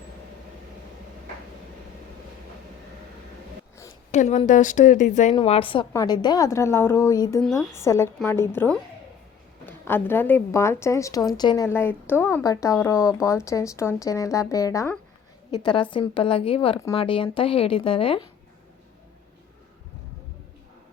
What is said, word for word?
ಕೆಲವೊಂದಷ್ಟು design WhatsApp ಮಾಡಿದ್ದೆ, ಅದರಲ್ಲಿ ಅವರು ಇದನ್ನು ಸೆಲೆಕ್ಟ್ ಮಾಡಿದರು. ಅದರಲ್ಲಿ ಬಾಲ್ ಚೈನ್ ಸ್ಟೋನ್ ಚೈನ್ ಎಲ್ಲ ಇತ್ತು. ಬಟ್ ಅವರು ಬಾಲ್ ಚೈನ್ ಸ್ಟೋನ್ ಚೈನ್ ಎಲ್ಲ ಬೇಡ, ಈ ಥರ ಸಿಂಪಲ್ಲಾಗಿ ವರ್ಕ್ ಮಾಡಿ ಅಂತ ಹೇಳಿದ್ದಾರೆ.